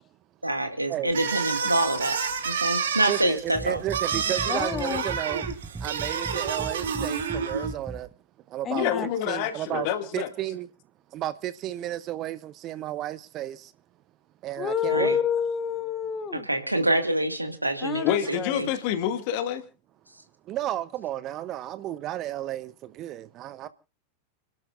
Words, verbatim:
that is hey. independent from all of that. Okay? Listen, if, if, listen, because you guys wanted to know, I made it to L A State from Arizona. I'm about yeah, fifteen, I'm about fifteen, I'm about fifteen minutes away from seeing my wife's face, and Woo! I can't wait. Okay, congratulations. That you wait, did you officially move to L A? No, come on now. No, I moved out of L A for good. I, I,